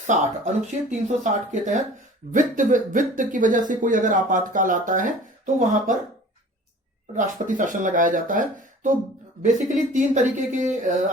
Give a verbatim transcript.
साठ अनुच्छेद तीन सौ साठ के तहत वित्त वित्त की वजह से कोई अगर आपातकाल आता है तो वहां पर राष्ट्रपति शासन लगाया जाता है। तो बेसिकली तीन तरीके के